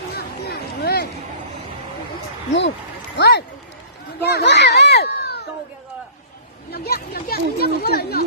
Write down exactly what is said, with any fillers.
ngu ơi.